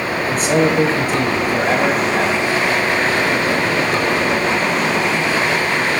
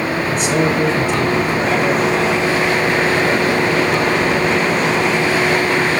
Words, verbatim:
And so it will continue forever.